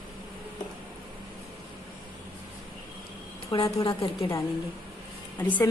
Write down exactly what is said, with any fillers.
थोड़ा थोड़ा करके डालेंगे और इसे